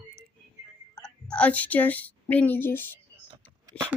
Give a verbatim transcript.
açacağız, deneyeceğiz. Şimdi